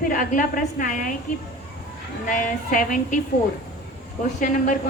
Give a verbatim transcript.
फिर अगला प्रश्न आया है कि सेवेंटी फोर क्वेश्चन नंबर